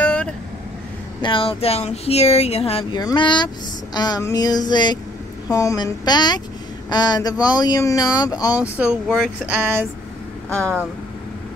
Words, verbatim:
road. Now down here you have your maps, uh, music, home and back. Uh, the volume knob also works as um,